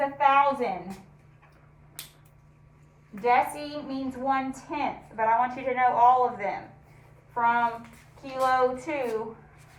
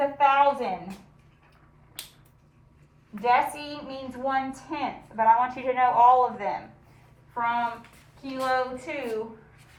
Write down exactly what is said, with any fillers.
a thousand. Deci means one tenth, but I want you to know all of them. From kilo to